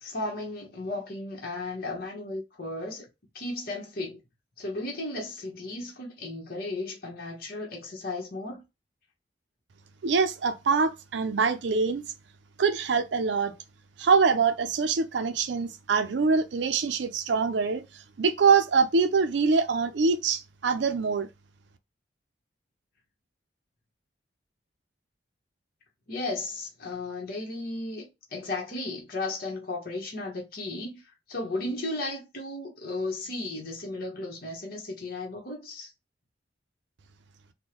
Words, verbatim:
farming, walking, and uh, manual chores keeps them fit. So, do you think the cities could encourage a natural exercise more? Yes, a parks and bike lanes could help a lot. How about a social connections? Are rural relationships stronger because uh, people rely on each other more? Yes, uh, daily, exactly. Trust and cooperation are the key. So, wouldn't you like to uh, see the similar closeness in the city neighborhoods?